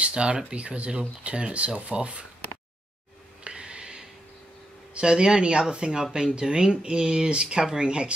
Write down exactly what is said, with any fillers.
start it because it'll turn itself off. So the only other thing I've been doing is covering hex